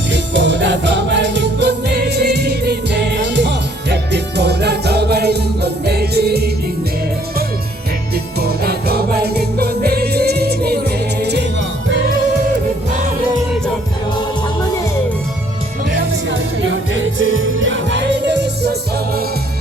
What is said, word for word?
장로님, 건강을 잘 주세요.